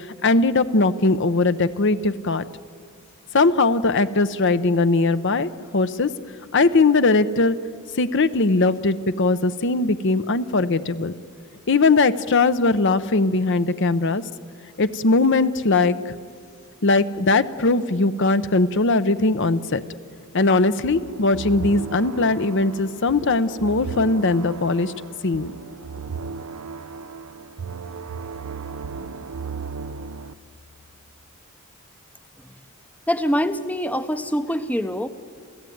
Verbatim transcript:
ended up knocking over a decorative cart. Somehow, the actors riding a nearby horses, I think the director secretly loved it because the scene became unforgettable. Even the extras were laughing behind the cameras. It's moment like like that proof you can't control everything on set. And honestly, watching these unplanned events is sometimes more fun than the polished scene. That reminds me of a superhero